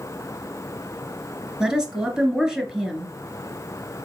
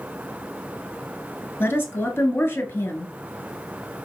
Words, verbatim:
Let us go up and worship him.